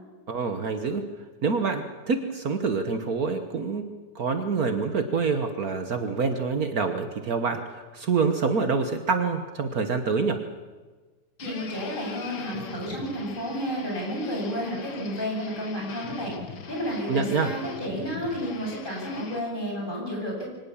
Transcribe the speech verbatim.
Ồ, hay dữ. Nếu mà bạn thích sống thử ở thành phố ấy, cũng có những người muốn về quê hoặc là ra vùng ven cho nó nhẹ đầu ấy, thì theo bạn, xu hướng sống ở đâu sẽ tăng trong thời gian tới nhỉ? Nhiều người trẻ đó bạn ơi, họ thử sống ở thành phố ha, rồi lại muốn về quê hoặc cái vùng ven để mà cân bằng hơn đó bạn. Nếu mà làm điều này Nhận nhá. sai phát triển đó thì nhiều người sẽ chọn sống ở quê nè mà vẫn giữ được cái